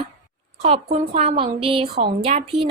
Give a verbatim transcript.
ขอบคุณความหวังดีของญาติพี่